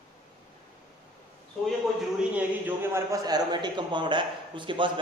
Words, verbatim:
सो so, ये कोई जरूरी नहीं है कि जो भी हमारे पास एरोमेटिक कंपाउंड है उसके पास